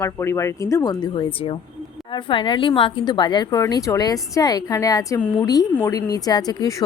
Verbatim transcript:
আমার পরিবারের কিন্তু বন্ধু হয়েছেও। আর ফাইনালি মা কিন্তু বাজার করে নিয়ে চলে এসছে। এখানে আছে মুড়ি, মুড়ির নিচে আছে কিছু